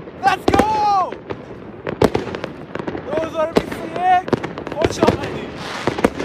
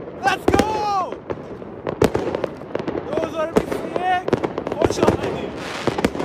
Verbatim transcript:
Let's go! دوزار و بیست و یک خوش آمدید.